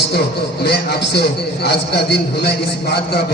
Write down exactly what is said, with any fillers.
मैं आपसे आज का दिन हमें इस बात का